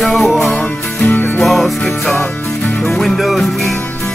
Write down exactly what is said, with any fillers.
go on, if walls could talk, the windows weep,